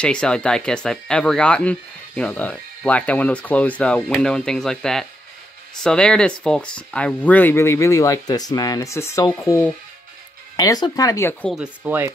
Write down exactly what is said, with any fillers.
Chase Elliott diecast I've ever gotten. You know, the blacked out windows, closed uh, window and things like that. So there it is, folks. I really, really, really like this, man. This is so cool. And this would kind of be a cool display